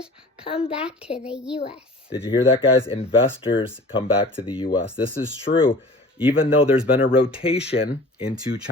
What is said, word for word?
come back to the U S Did you hear that, guys? Investors come back to the U S This is true. Even though there's been a rotation into China.